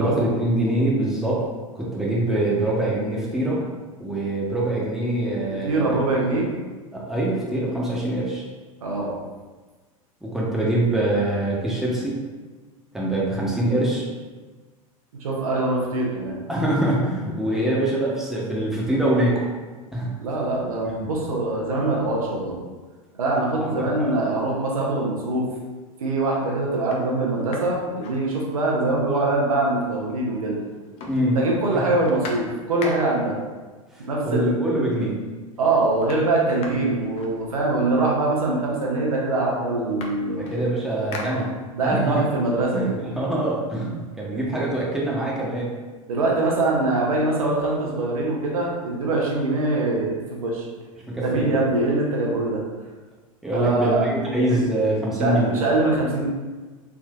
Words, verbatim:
باخد اتنين جنيه بالظبط، كنت بجيب بربع جنيه فطيرة، وبربع جنيه فطيرة آه، بربع جنيه؟ أيوة فطيرة بخمسة وعشرين قرش. اه. وكنت بجيب آه، كيس شيبسي كان بخمسين قرش. شوف اغلى من الفطير كمان. وهي يا باشا بقى في الس- في الفطيرة وناكل. لا لا، ده بص زمان ما يتعوضش والله. لا انا كنت زمان اروح مثلا اخد المصروف في واحده كده تبقى قاعده جنب المدرسه، دي شفت بقى زمان بيقولوا عليها الباعه المتطاولين وكده. مم. تجيب كل حاجه بالمصروف، كل حاجه عندها نفس كل ال... كله بجنيه. اه، وغير بقى الكانتين وفاهم، واللي راح بقى مثلا بخمسة جنيه ده كده عدى ده ال... كده يا باشا غني. ده اغنى واحد في المدرسه كده. اه، كان بيجيب حاجة تأكلنا معاه كمان. دلوقتي مثلا عبالي مثلا ولاد خالتي صغيرين وكده تديله عشرين جنيه يكفيك وشك. مش انت مين يا مكفيه. ابني؟ ايه اللي انت جايبه لي ده؟ يقول لك بالله آه. جبت عايز خمسين لا جنيه مش اقل من خمسين.